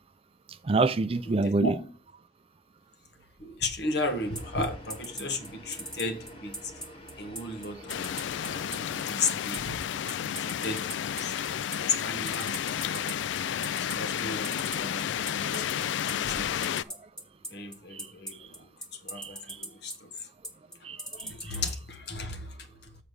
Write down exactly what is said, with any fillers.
And how should it be avoided? A stranger rape, her perpetrator should be treated with a whole lot of disdain. Should be treated as as animals that there's no way that that can happen. It should be very, very, very wrong to have that kind of stuff.